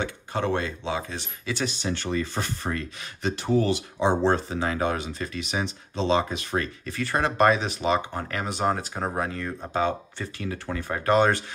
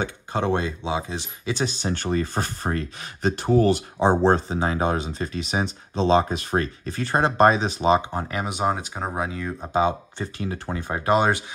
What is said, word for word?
Like Cutaway Lock is, it's essentially for free. The tools are worth the nine dollars and fifty cents. The lock is free. If you try to buy this lock on Amazon, it's going to run you about fifteen to twenty-five dollars.